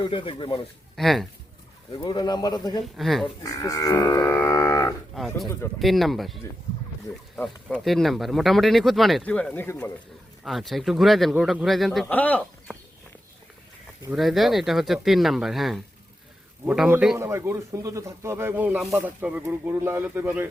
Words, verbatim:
ওটা দেখবে মানুষ। হ্যাঁ এই গরুটার নাম্বারটা দেখেন। হ্যাঁ আচ্ছা তিন নাম্বার। জি জি তিন নাম্বার মোটামুটি নিখুঁত মানের। জি ভাই নিখুঁত মানের। আচ্ছা একটু ঘুরাই দেন গরুটা, ঘুরাই দেন তো, ঘুরাই দেন। এটা হচ্ছে তিন নাম্বার। হ্যাঁ মোটামুটি গরুর সৌন্দর্য থাকতে হবে এবং নাম্বার থাকতে হবে। গরু গরু না হলে তো এভাবে